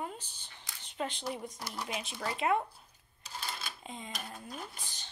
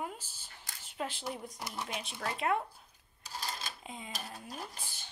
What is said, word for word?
especially with the Banshee Breakout. And